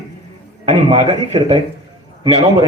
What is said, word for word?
आणि माघारी फिरतायत. ज्ञानोबा